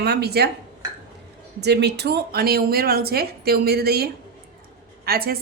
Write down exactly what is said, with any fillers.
એમાં બીજા જે મીઠું અને ઉમેરવાનું છે તે ઉમેરી દઈએ. આ છે